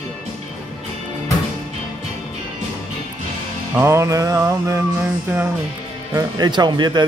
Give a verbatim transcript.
好，那好，那那这样，哎，敲我们别的。